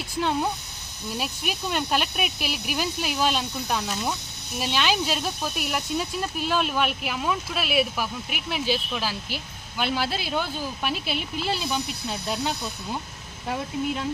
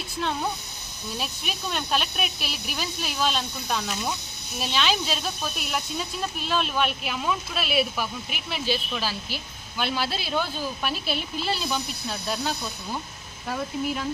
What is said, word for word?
ఇచ్చినాము. Next week మేము కలెక్టరేట్కి వెళ్ళి గ్రీవెన్స్లో ఇవ్వాలనుకుంటా ఉన్నాము. ఇంకా న్యాయం జరగకపోతే ఇలా చిన్న చిన్న పిల్లలు వాళ్ళకి అమౌంట్ కూడా లేదు పాపం ట్రీట్మెంట్ చేసుకోవడానికి. వాళ్ళ మదర్ ఈరోజు పనికి వెళ్ళి పిల్లల్ని పంపించినారు ధర్నా కోసము. కాబట్టి మీరందరూ